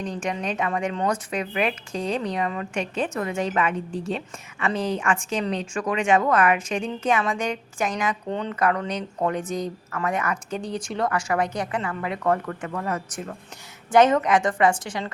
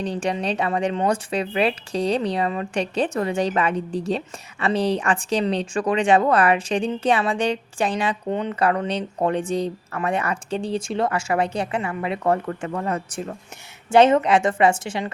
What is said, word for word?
Internet আমাদের most favourite খেয়ে মিয়ামোর থেকে চলে যাই বাড়ির দিকে। আমি আজকে মেট্রো করে যাব, আর সেদিনকে আমাদের চাই না কোন কারণে কলেজে আমাদের আটকে দিয়েছিল আর সবাইকে একটা নাম্বারে কল করতে বলা হচ্ছিল। যাই হোক, এত ফ্রাস্ট্রেশন